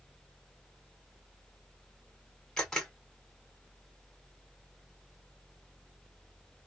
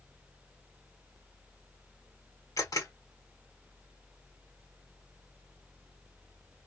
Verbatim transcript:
(no speech)